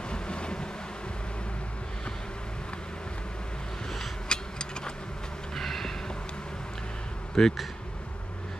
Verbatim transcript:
Pyk.